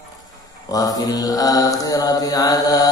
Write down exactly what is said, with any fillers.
وفي الآخرة عذاب